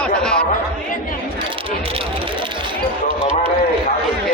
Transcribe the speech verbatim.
สะอาด